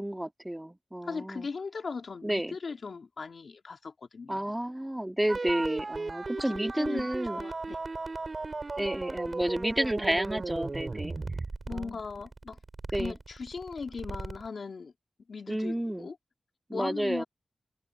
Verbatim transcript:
그런 것 같아요. 사실 아. 그게 힘들어서 전 네. 미드를 좀 많이 봤었거든요. 아 네네. 아 그쵸. 미드는 미드는 네. 좋아요. 예예예. 맞아. 미드는 다양하죠. 네네. 아. 뭔가 막 그냥 네. 주식 얘기만 하는 미드도 음. 있고 뭐 맞아요. 하느냐